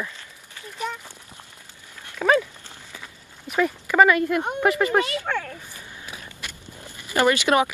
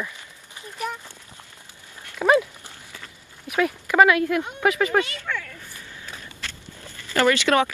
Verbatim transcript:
Come on. This way. Come on, Ethan. Push, push, push. No, we're just gonna walk.